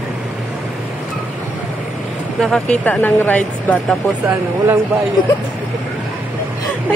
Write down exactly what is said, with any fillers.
Nakakita ng rides ba? Tapos ano, walang bayad.